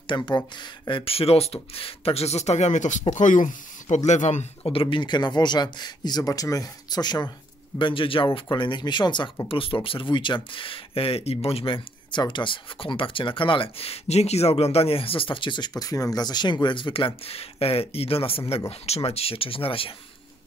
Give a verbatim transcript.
tempo przyrostu. Także zostawiamy to w spokoju, podlewam odrobinkę nawożę i zobaczymy, co się będzie działo w kolejnych miesiącach. Po prostu obserwujcie i bądźmy cały czas w kontakcie na kanale. Dzięki za oglądanie, zostawcie coś pod filmem dla zasięgu jak zwykle i do następnego. Trzymajcie się, cześć, na razie.